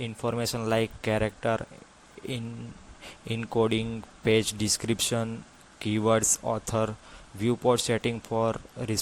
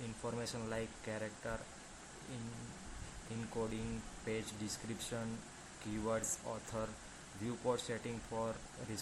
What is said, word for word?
information like character in encoding, page description, keywords, author, viewport setting for